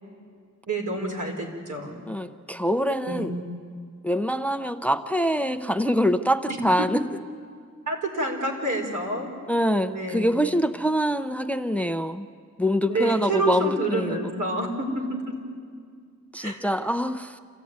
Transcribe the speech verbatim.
네. 너무 잘 됐죠. 어 겨울에는 음. 웬만하면 카페에 가는 걸로 따뜻한 따뜻한 카페에서. 예. 그게 네. 훨씬 더 편안하겠네요. 몸도 네. 편안하고 트로트 마음도 편안하고. 들으면서. 진짜 아